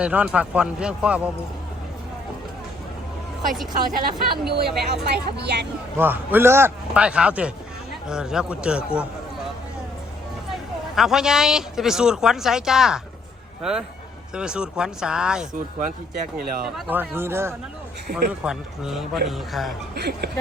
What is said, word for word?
นอนผักผ่อนเพียงพอบ่บุคอยจิเขาทะเลข้ามอยู่อย่าไปเอาไปทะเบียนว้าเฮ้ยเลิศป้ายขาวเตะเออเดี๋ยวกูเจอกูเอาพ่อใหญ่จะไปสูตรขวัญสายจ้าฮะจะไปสูตรขวัญสายสูตรขวัญที่แจ็คนี่แล้วโอ้ยนี่เด้อมันขวัญนี้บ่นี้ค่ะ